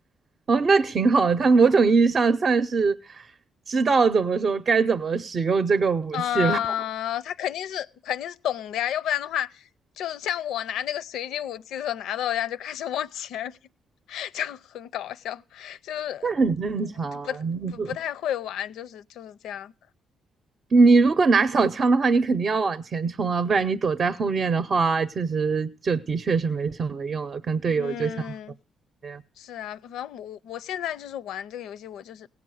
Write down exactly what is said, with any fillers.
哦，那挺好的，他某种意义上算是知道怎么说该怎么使用这个武器了。呃，他肯定是肯定是懂的呀，要不然的话，就像我拿那个随机武器的时候拿到一样，就开始往前面，就很搞笑，就是那很正常。不不不太会玩，就是就是这样。你如果拿小枪的话，你肯定要往前冲啊，不然你躲在后面的话，确实就的确是没什么用了，跟队友就像嗯，这样。是啊，反正我我现在就是玩这个游戏，我就是